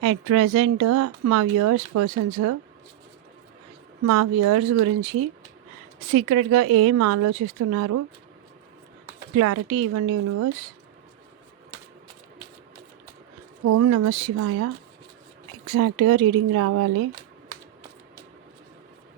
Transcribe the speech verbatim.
At present మా viewers persons మా viewers గురించి సీక్రెట్గా ఏం ఆలోచిస్తున్నారు, క్లారిటీ ఇవ్వండి యూనివర్స్. ఓం నమ శివాయ. ఎగ్జాక్ట్గా రీడింగ్ రావాలి.